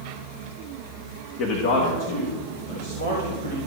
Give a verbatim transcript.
Get a job that's you. Like smart is pretty